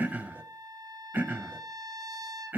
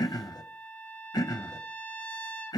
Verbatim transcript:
(no speech)